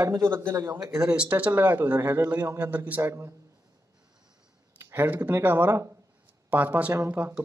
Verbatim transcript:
Side में जो रद्दे लगे होंगे, इधर स्ट्रेचर लगा है तो इधर हेडर लगे होंगे अंदर की साइड में। हेडर कितने का हमारा, पाँच पाँच एम एम का, तो